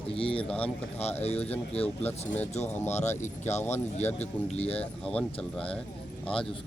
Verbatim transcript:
ये राम कथा आयोजन के उपलक्ष्य में जो हमारा इक्यावन यज्ञ कुंडली है हवन चल रहा है, आज उसका